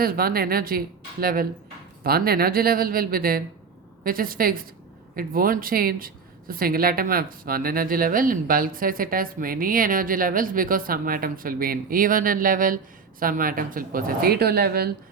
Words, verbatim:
There's one energy level. One energy level will be there, which is fixed. It won't change. So single atom has one energy level. In bulk size, it has many energy levels because some atoms will be in E one n level, some atoms will possess E two level,